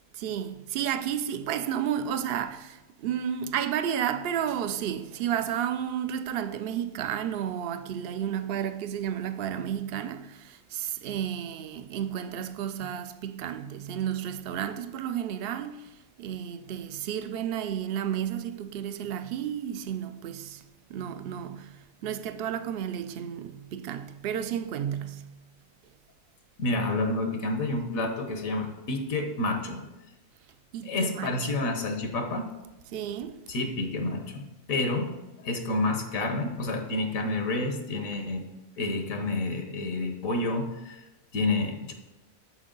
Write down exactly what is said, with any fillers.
Sí, sí, aquí sí, pues no muy, o sea, mm, hay variedad, pero sí, si vas a un restaurante mexicano, aquí hay una cuadra que se llama la cuadra mexicana, s- eh, encuentras cosas picantes. En los restaurantes por lo general eh, te sirven ahí en la mesa si tú quieres el ají y si no, pues no, no, no es que a toda la comida le echen picante, pero sí encuentras. Mira, hablando de picante, hay un plato que se llama pique macho. Y qué Es macho. parecido a una salchipapa, Sí, sí, pique macho, pero es con más carne, o sea, tiene carne de res, tiene eh, carne eh, de pollo, tiene